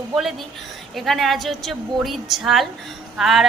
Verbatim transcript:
বলে দিই এখানে আছে হচ্ছে বড়ির ঝাল আর